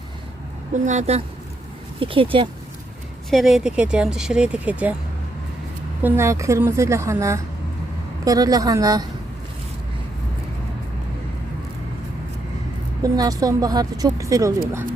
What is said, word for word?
Bunlardan dikeceğim. Seraya dikeceğim, dışarıya dikeceğim. Bunlar kırmızı lahana, kara lahana. Bunlar sonbaharda çok güzel oluyorlar.